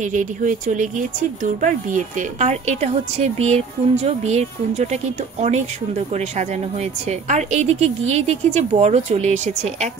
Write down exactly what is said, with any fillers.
Ready হয়ে চলে গিয়েছি দুর্বার বিয়েতে। আর এটা হচ্ছে বিয়ের কুঞ্জ। বিয়ের কুঞ্জটা কিন্তু অনেক সুন্দর করে সাজানো হয়েছে। আর এইদিকে গিয়েই দেখি যে বড় চলে এসেছে। এক